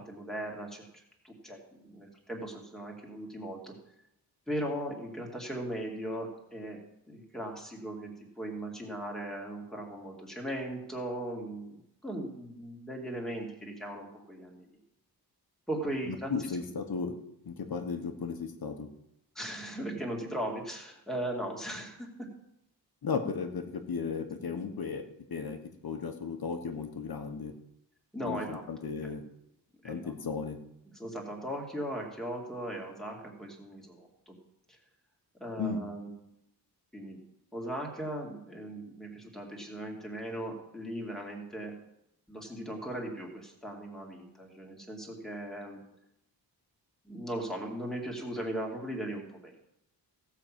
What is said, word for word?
moderna, c'è c'è tu cioè, nel frattempo so sono anche evoluti molto. Però il grattacielo medio è il classico che ti puoi immaginare ancora con molto cemento, con degli elementi che richiamano un po' quegli anni lì. Un po' quei Ma tu sei classici stato... In che parte del Giappone sei stato? perché non ti trovi. Eh, no. No, per, per capire, perché comunque dipende anche tipo già solo Tokyo è molto grande, No, quindi eh sono no. Eh, tante, eh tante no. zone. Sono stato a Tokyo, a Kyoto e a Osaka, poi su un isolotto. Mm. Ehm, quindi Osaka eh, mi è piaciuta decisamente meno, lì veramente l'ho sentito ancora di più quest'anima vintage, nel senso che non lo so, non, non mi è piaciuta, mi dava proprio l'idea di un po' vecchio.